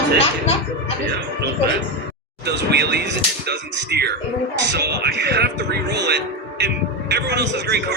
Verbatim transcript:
Yeah, no offense. Does wheelies and doesn't steer. So I have to re-roll it, and everyone else has green card.